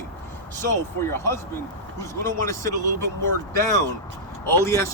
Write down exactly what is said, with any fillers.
So for your husband who's going to want to sit a little bit more down, all he has